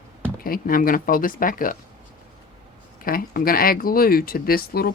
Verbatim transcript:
Okay, now I'm going to fold this back up. Okay, I'm going to add glue to this little